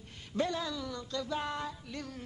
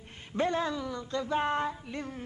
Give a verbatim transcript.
بلا انقطاع